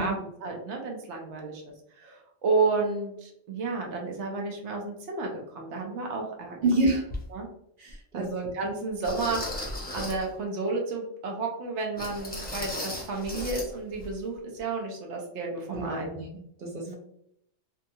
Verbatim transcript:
abends halt, ne, wenn's langweilig ist. Und ja, dann ist er aber nicht mehr aus'm Zimmer gekommen. Da hatten wir auch Ärger, Ja. ne? Also, 'n ganzen Sommer an der Konsole zu hocken, wenn man bei der Familie ist und sie besucht, ist ja auch nicht so das Gelbe vom Ei. Ne, das ist